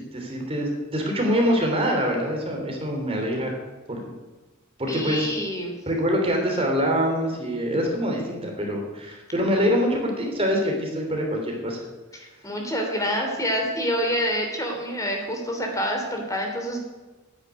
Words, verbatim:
te sientes, te escucho muy emocionada, la verdad, eso, eso me alegra, por, porque pues Sí, recuerdo que antes hablábamos y eras como distinta, pero, pero me alegra mucho por ti, sabes que aquí estoy para cualquier cosa. muchas gracias. Y oye, de hecho, mi bebé justo se acaba de despertar, entonces